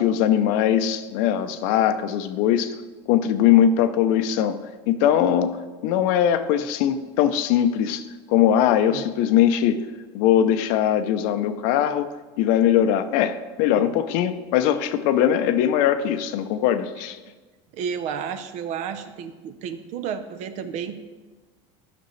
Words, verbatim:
que os animais, né, as vacas, os bois, contribuem muito para a poluição. Então, não é a coisa assim tão simples como, ah, eu simplesmente vou deixar de usar o meu carro e vai melhorar. É, melhora um pouquinho, mas eu acho que o problema é bem maior que isso, você não concorda? Eu acho, eu acho, tem, tem tudo a ver também